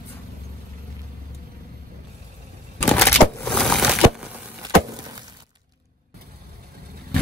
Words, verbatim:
(no speech)